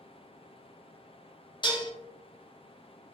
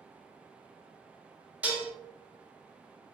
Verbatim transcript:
(no speech)